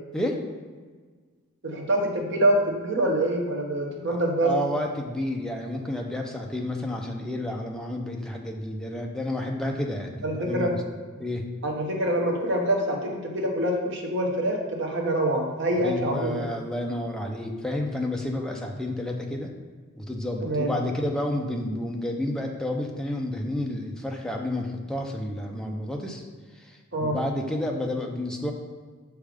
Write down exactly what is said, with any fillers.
ايه؟ بتحطها في التتبيله وقت كبير ولا ايه؟ ولا بتنضف اه بس؟ وقت كبير يعني، ممكن قبلها بساعتين مثلا، عشان ايه؟ على ما اعمل بقيه الحاجات دي. ده انا ده انا بحبها كده يعني، على ده انا فكره بس. ايه؟ على فكره لما تكون قبلها بساعتين التتبيله كلها تخش جوه الفراخ بتبقى حاجه روعه في اي اكل عموما. ايوه الله ينور عليك، فاهم. فانا بسيبها بقى ساعتين ثلاثه كده وتتظبط، وبعد تمام. كده بقى قوم بن- بنقوم جايبين بقى التوابل التانية ومدهنين الفرخه قبل ما نحطها في ال- مع البطاطس. اه. وبعد كده بدأ بقى بنسلقها